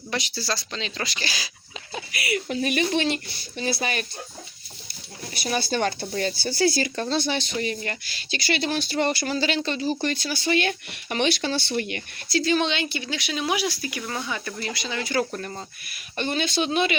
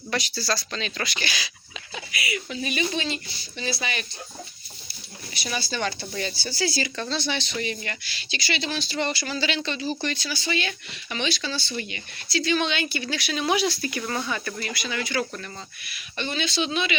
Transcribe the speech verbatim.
бачите, заспаний трошки. Вони люблені, вони знають, що нас не варто боятися. Це Зірка, вона знає своє ім'я. Тільки що я демонструвала, що мандаринка відгукується на своє, а малишка на своє. Ці дві маленькі, від них ще не можна стільки вимагати, бо їм ще навіть року нема. Але вони все одно